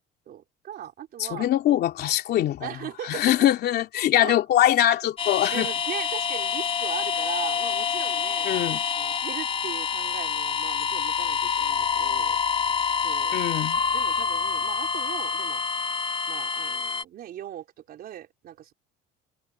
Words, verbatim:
そう、か、あとそれはの方が賢いのかな。いや、でも怖いな、ちょっと。うん、ね、確かにリスクはあるから、まあ、もちろんね、うん。あの、減るっていう考えも、まあ、もちろん持たないといけないんだけど、そう。うん。でも多分、まあ、後の、でも、まあ、あの、ね、よんおくとかで、なんかそ